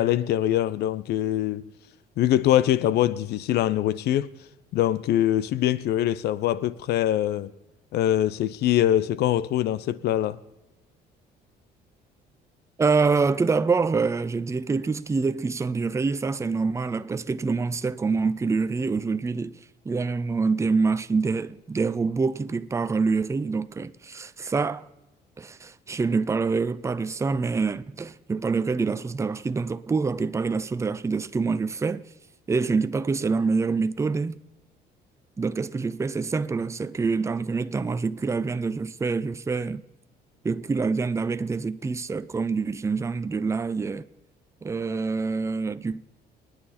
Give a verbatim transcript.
à l'intérieur. Donc, euh, vu que toi, tu es d'abord difficile en nourriture, donc euh, je suis bien curieux de savoir à peu près euh, euh, ce qui, euh, ce qu'on retrouve dans ces plats-là. Euh, tout d'abord, euh, je dirais que tout ce qui est cuisson du riz, ça c'est normal. Presque tout le monde sait comment on cuit le riz. Aujourd'hui, il y a même euh, des machines, des, des robots qui préparent le riz. Donc, euh, ça, je ne parlerai pas de ça, mais je parlerai de la sauce d'arachide. Donc, pour préparer la sauce d'arachide, ce que moi je fais, et je ne dis pas que c'est la meilleure méthode. Donc, qu'est-ce que je fais? C'est simple. C'est que dans le premier temps, moi, je cuis la viande, je fais, je fais. Je cuis la viande avec des épices euh, comme du gingembre, de l'ail, euh, du